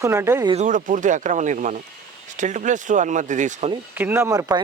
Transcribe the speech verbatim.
అంటే ఇది కూడా పూర్తి అక్రమ నిర్మాణం. స్టిల్ట్ ప్లస్ టూ అనుమతి తీసుకొని కింద మరి పైన